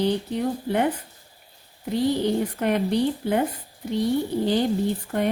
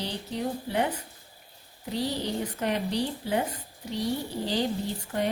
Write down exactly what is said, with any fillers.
a cube plus three a square b plus three a b square